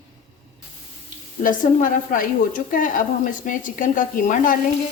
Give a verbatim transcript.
लहसुन हमारा फ्राई हो चुका है। अब हम इसमें चिकन का कीमा डालेंगे।